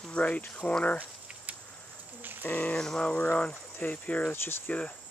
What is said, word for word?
right corner. And while we're on tape here, let's just get a